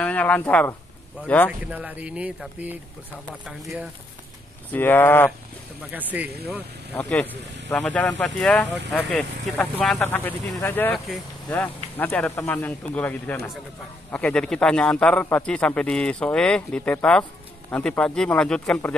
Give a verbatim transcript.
lancar. Baru ya. Saya kenal hari ini, tapi persahabatan dia. Siap. Terima kasih. Oke. Okay. Selamat jalan Pak ya. Oke. Okay. Okay. Kita cuma antar sampai di sini saja. Oke. Okay. Ya. Nanti ada teman yang tunggu lagi di sana. Oke. Okay, jadi kita hanya antar Pak sampai di Soe, di Tetaf. Nanti Pak Ji melanjutkan perjalanan.